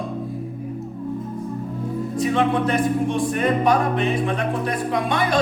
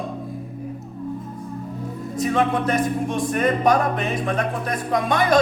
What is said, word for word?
Se não acontece com você, parabéns, mas acontece com a maioria